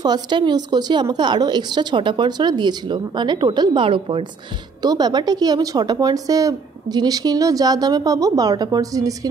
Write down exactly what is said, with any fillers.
First time use করছি, আমাকে আরও এক্সট্রা ছটা পয়েন্টস ওরা দিয়েছিল, মানে টোটাল বারো পয়েন্টস। তো ব্যাপারটা কি, আমি ছটা পয়েন্টসে জিনিস কিনলেও যা দামে পাবো, বারোটা পয়েন্টসে জিনিস কিনলেও